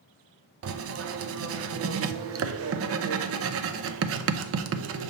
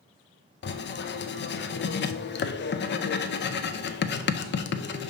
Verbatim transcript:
(no speech)